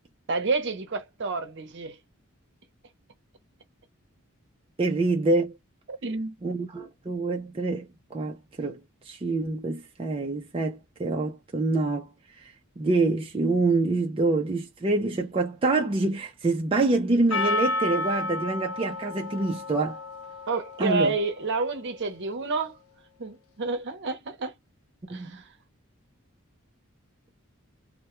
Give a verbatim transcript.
Da dieci di quattordici. E ride. uno, due, tre, quattro, cinque, sei, sette, otto, nove, dieci, undici, dodici, tredici e quattordici. Se sbagli a dirmi le lettere, guarda, ti venga qui a casa e ti visto, eh. Ok, Allora, la undici è di uno.